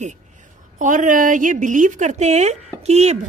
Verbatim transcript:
और ये बिलीव करते हैं कि ये